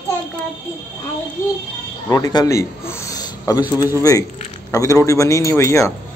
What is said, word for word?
रोटी खा ली अभी सुबह सुबह? अभी तो रोटी बनी नहीं भैया।